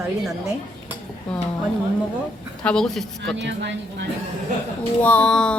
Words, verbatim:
난리 났네. 와. 많이 못 먹어? 다 먹을 수 있을 것 같아. 우와.